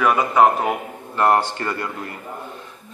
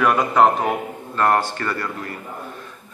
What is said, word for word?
adattato la scheda di Arduino.